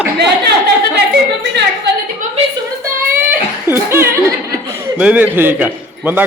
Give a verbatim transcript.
ਮੈਂ ਤਾਂ ਅੰਦਰ ਤੇ ਬੈਠੀ ਮੰਮੀ ਨੂੰ ਅੱਖ ਬੰਦ ਦੀ ਮੰਮੀ ਸੁਣਦਾ ਏ ਨਹੀਂ ਨਹੀਂ ਠੀਕ ਆ ਬੰਦਾ